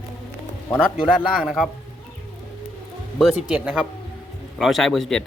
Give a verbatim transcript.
หัวน็อตอยู่ด้านล่างนะครับเบอร์สิบเจ็ดนะครับเราใช้เบอร์สิบเจ็ด